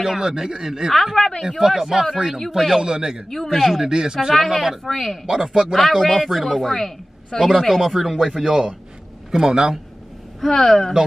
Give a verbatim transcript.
Your little nigga and, and, I'm rubbing and your fuck up my freedom for mad. your little nigga. You mad. Cause you done did some shit. I I'm not about to, why the fuck would I, I throw my freedom away? So why would I throw my freedom away for y'all? Come on now. Huh. Don't